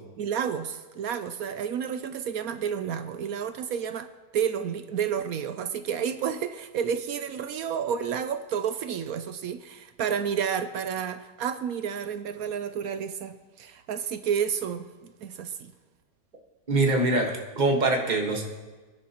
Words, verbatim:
y lagos, lagos. O sea, hay una región que se llama de los lagos y la otra se llama de los, de los ríos. Así que ahí puedes elegir el río o el lago, todo frío, eso sí, para mirar, para admirar en verdad la naturaleza. Así que eso es así. Mira, mira, como para que los